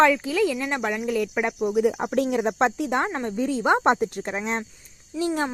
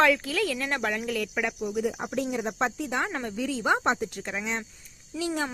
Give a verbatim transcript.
வாழ்க்கையில என்னென்ன பலன்கள் ஏற்பட போகுது அப்படிங்கிறத பத்தி தான் நம்ம விரிவா பார்த்துட்டு இருக்கிறோங்க. நீங்க